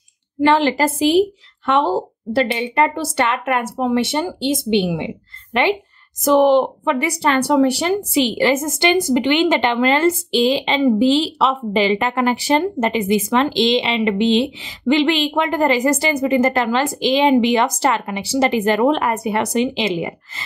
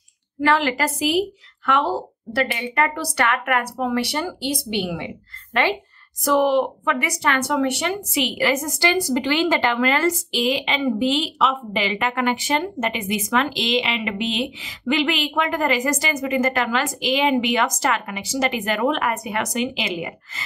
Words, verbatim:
Now let us see how the delta to star transformation is being made, right? So for this transformation, see, resistance between the terminals A and B of delta connection, that is this one, A and B, will be equal to the resistance between the terminals A and B of star connection. That is the rule as we have seen earlier.